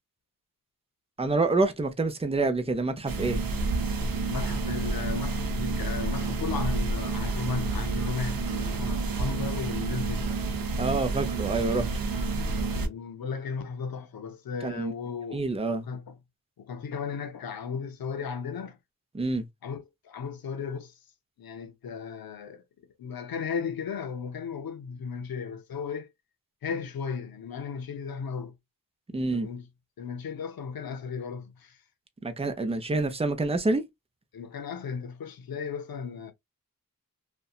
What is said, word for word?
انا رو- رحت مكتبة اسكندرية قبل كده. متحف ايه؟ متحف ال- متحف الك- متحف كله عن ال- عن الرومان عن الرومان المنظر والبيزنس. اه فاكره، ايوه رحت. بقول لك ايه، المتحف ده تحفة. بس آه، كان و- جميل اه. وكان وكان في كمان هناك عمود السواري عندنا. امم. عمود عمود السواري ده، بص يعني انت، مكان هادي كده، او مكان موجود في المنشية، بس هو ايه، هادي شوية يعني، مع ان المنشية دي زحمة قوي. امم. المنش- المنشية دي اصلا مكان اثري برضه. مكان المنشية نفسها مكان اثري. المكان اثري، انت تخش تلاقي مثلا